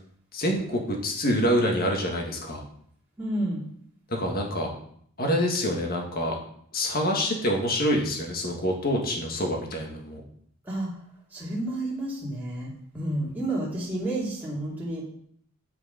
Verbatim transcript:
全国津々浦々にあるじゃないですか。うん。だからなんか、あれですよね、なんか、探してて面白いですよね、そのご当地のそばみたいなのも。あ、それもありますね。うん。今私イメージしたの本当に